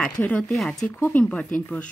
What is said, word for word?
আঠেরোতে আছে খুব ইম্পর্টেন্ট প্রশ্ন।